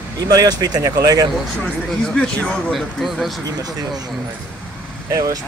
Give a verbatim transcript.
Ima li još pitanja, kolega? Izbjeći odgovor da pitanje. Evo još